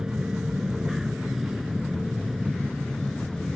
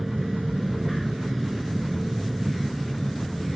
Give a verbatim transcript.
(no speech)